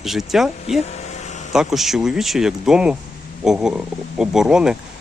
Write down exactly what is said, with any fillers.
життя і також чоловіче як дому оборони